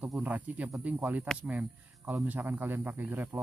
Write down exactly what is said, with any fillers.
ataupun racik, yang penting kualitas men. Kalau misalkan kalian pakai grade